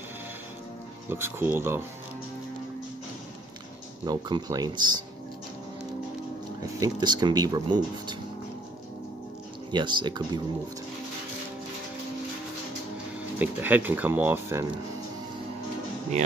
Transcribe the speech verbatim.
Looks cool though. No complaints. I think this can be removed. Yes, it could be removed. I think the head can come off, and